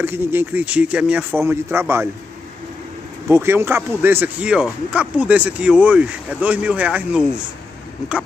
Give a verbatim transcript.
que ninguém critique a minha forma de trabalho. Porque um capu desse aqui, ó, um capu desse aqui hoje é dois mil reais novo. Um capu